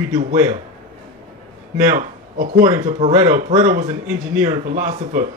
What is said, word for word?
we do well. Now, according to Pareto, Pareto was an engineer and philosopher